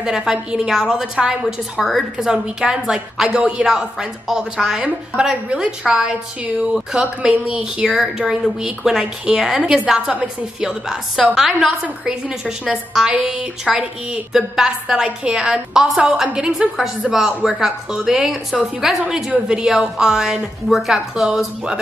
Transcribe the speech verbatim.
than if I'm eating out all the time, which is hard because on weekends, like I go eat out with friends all the time. But I really try to cook mainly here during the week when I can, because that's what makes me feel the best. So I'm not some crazy nutritionist. I try to eat the best that I can. Also, I'm getting some questions about workout clothing. So if you guys want me to do a video on workout clothes, whether